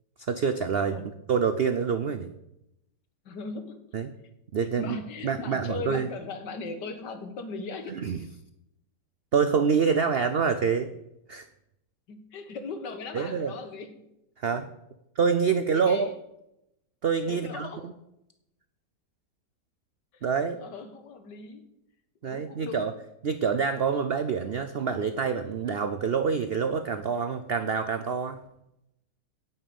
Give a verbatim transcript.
Sao chưa trả lời câu đầu tiên đã đúng rồi nhỉ? Đấy, để, để, bạn bạn bạn bạn hỏi ơi, tôi. bạn cẩn thận, bạn để tôi thao túng tâm lý anh. Tôi không nghĩ cái đáp án nó là thế. Lúc đầu cái đáp Đấy án của là, nó là gì? hả? Tôi nghĩ đến cái lỗ. Tôi nghĩ Cái đến cái lỗ. lỗ. Đấy. Ờ, cũng hợp lý. Đúng Đấy, như kiểu, đúng. như kiểu đang có một bãi biển nhá, xong bạn lấy tay bạn đào một cái lỗ thì cái lỗ càng to, càng đào càng to.